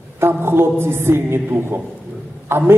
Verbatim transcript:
Там хлопці сильні духом. А ми